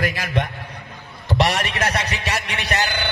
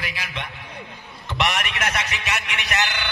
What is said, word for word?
Ringan, Mbak. Kembali kita saksikan gini share.